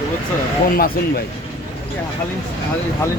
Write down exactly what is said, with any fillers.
কোন মাসুম ভাই? হালিম হালিম